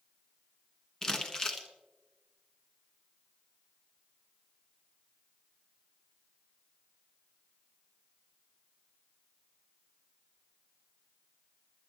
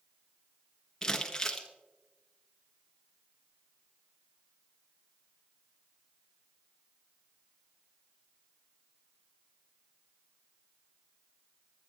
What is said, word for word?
(no speech)